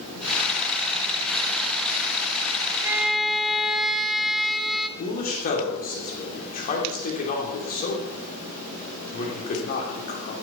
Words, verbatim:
Foolish fellow, says William, try to stick it on with soap. When you could not,